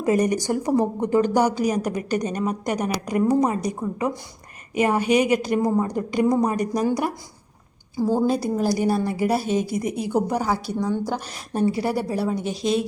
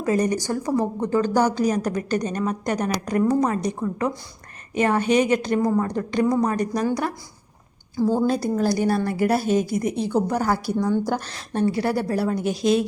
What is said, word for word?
ಬೆಳೆಯಲಿ, ಸ್ವಲ್ಪ ಮೊಗ್ಗು ದೊಡ್ಡದಾಗಲಿ ಅಂತ ಬಿಟ್ಟಿದ್ದೇನೆ. ಮತ್ತು ಅದನ್ನು ಟ್ರಿಮ್ಮು ಮಾಡಲಿಕ್ಕುಂಟು. ಹೇಗೆ ಟ್ರಿಮ್ಮು ಮಾಡೋದು, ಟ್ರಿಮ್ಮು ಮಾಡಿದ ನಂತರ ಮೂರನೇ ತಿಂಗಳಲ್ಲಿ ನನ್ನ ಗಿಡ ಹೇಗಿದೆ, ಈ ಗೊಬ್ಬರ ಹಾಕಿದ ನಂತರ ನನ್ನ ಗಿಡದ ಬೆಳವಣಿಗೆ ಹೇಗೆ